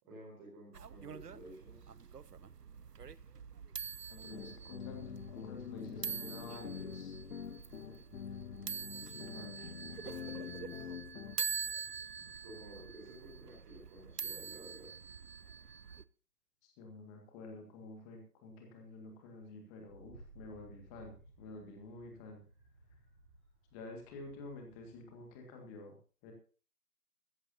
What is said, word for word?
Oh, you want to take one? You want to do it? Um, go for it, man. Ready? Please, content, content places nice. Yo no me acuerdo cómo fue, con qué canción lo conocí, pero uff, me volví fan, me volví muy fan. Ya es que últimamente sí como que cambió el